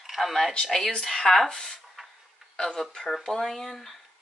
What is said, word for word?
how much. I used half of a purple onion.